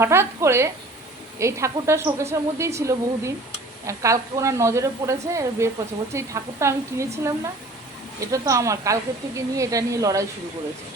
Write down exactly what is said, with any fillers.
হঠাৎ করে এই ঠাকুরটা শোকেসের মধ্যেই ছিল বহুদিন, কালকে ওনার নজরে পড়েছে, বের করছে, বলছে এই ঠাকুরটা আমি কিনেছিলাম না, এটা তো আমার, কালকের থেকে নিয়ে এটা নিয়ে লড়াই শুরু করেছে।